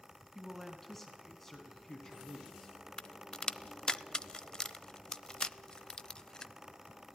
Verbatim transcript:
He will anticipate certain future needs.